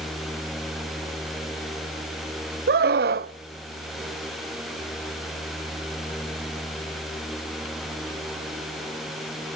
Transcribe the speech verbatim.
(no speech)